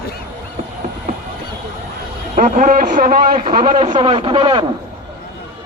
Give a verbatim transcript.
দুপুরের সময় খাবারের সময় কি বলেন?